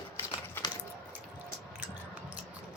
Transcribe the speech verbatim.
(no speech)